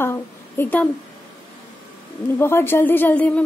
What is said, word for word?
एकदम बहुत जल्दी जल्दी में